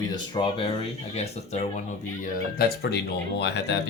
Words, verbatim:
Be the strawberry. I guess the third one will be uh, that's pretty normal. I had that